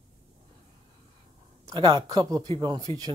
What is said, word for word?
I got a couple of people I'm featuring